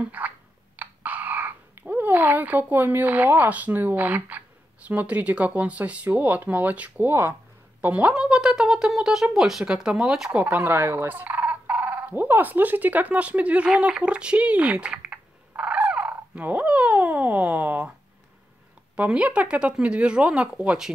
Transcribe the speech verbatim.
Ой, какой милашный он. Смотрите, как он сосет молочко. По-моему, вот это вот ему даже больше как-то молочко понравилось. О, слышите, как наш медвежонок урчит. О, по мне так этот медвежонок очень